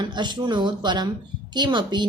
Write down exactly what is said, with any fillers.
अश्रुणोत् परं किमपि